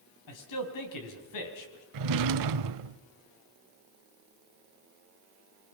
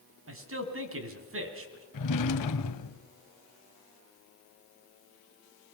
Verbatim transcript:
I still think it is a fish, but...